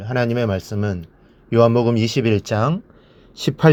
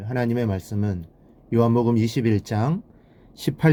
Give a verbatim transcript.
하나님의 말씀은 요한복음 이십일 장 십팔